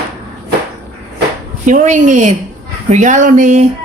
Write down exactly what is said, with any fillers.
Yung ringit, regalo ni